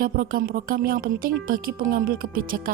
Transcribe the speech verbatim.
Ada program-program yang penting bagi pengambil kebijakan.